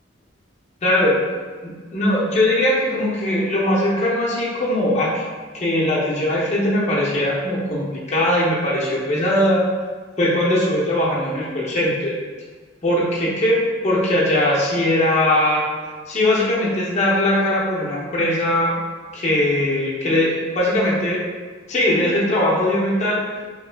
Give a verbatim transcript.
Claro, no, yo diría que como que lo más cercano así como a que, que la atención al cliente me pareciera como complicada y me pareció pesada fue cuando estuve trabajando en el call center. ¿Por qué qué? Porque allá sí era, sí básicamente es dar la cara por una empresa que, que le- básicamente, sí, es el trabajo de mental